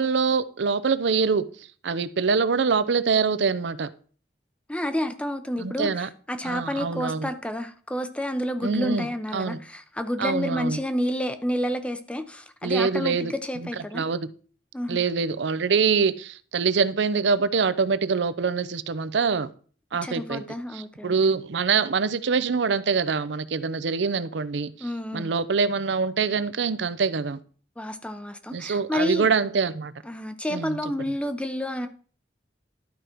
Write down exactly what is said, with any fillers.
లో లోపలికి వెయ్యరు. అవి పిల్లలు గూడా లోపలే తయారవుతాయన్నమాట. ఆ! అదే అర్థమవుతుంది. ఇప్పుడు అంతేనా? ఆ ఆ! చేపని అవునవును. కోస్తారు కదా! కోస్తే అందులో హ్మ్. హ్మ్. గుడ్లుంటాయన్నారు గదా! అవును. ఆ గుడ్లని మీరు అవునవును. మంచిగా నీళ్ళే నీళ్ళలోకేస్తే అది లేదు. లేదు. ఆటోమేటిక్‌గా చేపయితదా? ఇంకట్లా అవ్వదు. హుహు. లేదు. లేదు. ఆల్రెడీ తల్లి చనిపోయింది కాబట్టి ఆటోమేటిక్‌గా లోపల ఉన్న సిస్టమ్ అంతా ఆఫ్ అయిపోయిద్ది. చనిపోద్దా? ఓకే. ఇప్పుడు ఓకే. మన మన సిట్యుయేషన్ గూడా అంతే గదా! మనకేదన్నా జరిగిందనుకోండి, హ్మ్. మన హ్మ్. లోపల ఏమన్నా ఉంటే గనుక ఇంక అంతే గదా! వాస్తవం. వాస్తవం. సో, మరి అవి గూడా అంతే అన్నమాట. ఆహ్, హ్మ్. చేపల్లో చెప్పండి. ముల్లు, గిల్లు